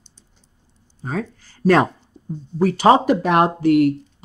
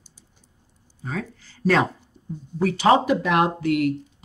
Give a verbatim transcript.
All right. Now, we talked about the